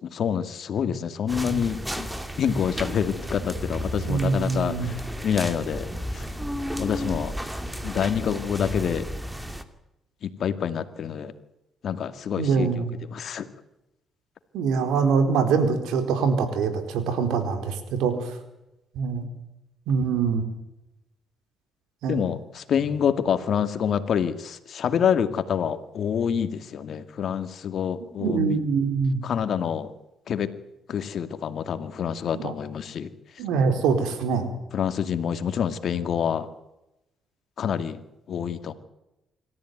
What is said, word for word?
そうなんです。すごいですね。そんなに言語を喋れる方っていうのは私もなかなか見ないので、私もだいにかこく語だけでいっぱいいっぱいになってるので、なんかすごい刺激を受けてます。いや、あの、まあ、全部中途半端といえば中途半端なんですけど、うん、うん、でえ、も、スペイン語とかフランス語もやっぱり喋られる方は多いですよね。フランス語うをみ、ん、カナダのケベック州とかも多分フランス語だと思いますし、えーそうですね。フランス人も多いし、もちろんスペイン語はかなり多いと